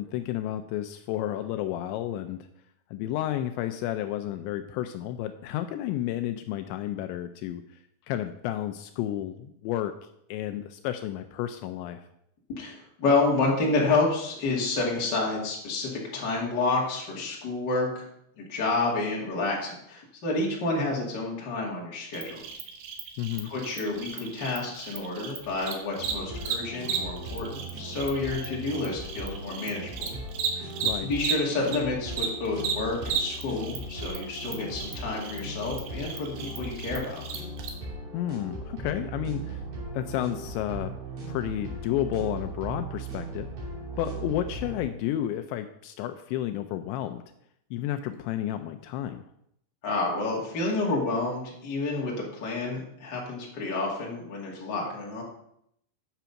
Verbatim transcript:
Thinking about this for a little while, and I'd be lying if I said it wasn't very personal, but how can I manage my time better to kind of balance school, work, and especially my personal life? Well, one thing that helps is setting aside specific time blocks for schoolwork, your job, and relaxing so that each one has its own time on your schedule. Hmm. Put your weekly tasks in order by what's most urgent or important so your to do list feels more manageable. Right. Be sure to set limits with both work and school so you still get some time for yourself and for the people you care about. Hmm. Okay. I mean, that sounds uh, pretty doable on a broad perspective. But what should I do if I start feeling overwhelmed, even after planning out my time? Ah, well, feeling overwhelmed, even with a plan, happens pretty often when there's a lot going on.